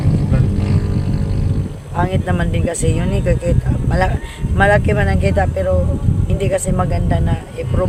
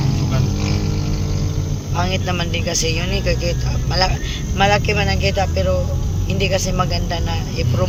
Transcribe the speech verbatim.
Pangit naman din kasi yun eh, kakita, malaki, malaki man ang kita pero hindi kasi maganda na i-promote